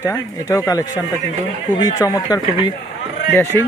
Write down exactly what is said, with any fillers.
এটাও কালেকশনটা কিন্তু খুবই চমৎকার, খুবই ড্যাশিং।